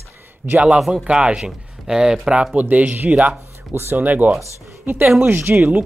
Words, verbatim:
de alavancagem é, para poder girar o seu negócio. Em termos de lucro